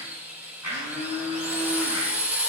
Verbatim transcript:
(no speech)